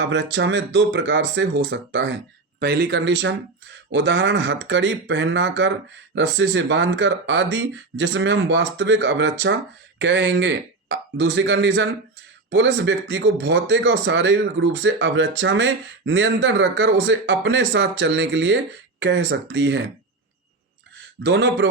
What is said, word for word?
अब रक्षा में दो प्रकार से हो सकता है। पहली कंडीशन, उदाहरण हथकड़ी पहनाकर, रस्सी से बांधकर आदि, जिसमें हम वास्तविक अभिरक्षा कहेंगे। दूसरी कंडीशन, पुलिस व्यक्ति को भौतिक और शारीरिक रूप से अभिरक्षा में नियंत्रण रखकर उसे अपने साथ चलने के लिए कह सकती है। दोनों